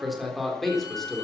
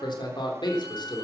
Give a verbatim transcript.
First, I thought bass was still